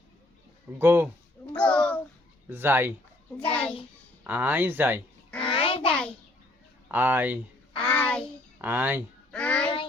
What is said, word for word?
গো গো যাই যাই আই যাই আই যাই আই আই আই আই